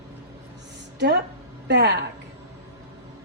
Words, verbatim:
Step back.